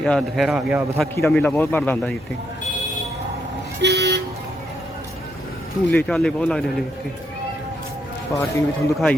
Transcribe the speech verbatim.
ਆ ਦੁਸਹਿਰਾ ਆ ਗਿਆ, ਵਿਸਾਖੀ ਦਾ ਮੇਲਾ ਬਹੁਤ ਭਰਦਾ ਹੁੰਦਾ ਸੀ ਇੱਥੇ। ਝੂਲੇ ਝਾਲੇ ਬਹੁਤ ਲੱਗਦੇ ਹੁੰਦੇ ਇੱਥੇ। ਪਾਰਕਿੰਗ ਵੀ ਤੁਹਾਨੂੰ ਦਿਖਾਈ